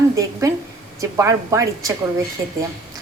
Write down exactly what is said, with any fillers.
দেখবেন যে বারবার ইচ্ছা করবে খেতে।